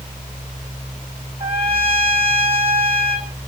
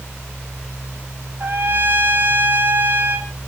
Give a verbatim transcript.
(no speech)